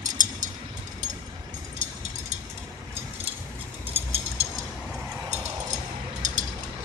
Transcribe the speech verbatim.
(no speech)